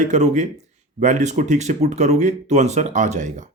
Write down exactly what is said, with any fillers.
करोगे, वैल्यूज को ठीक से पुट करोगे तो आंसर आ जाएगा।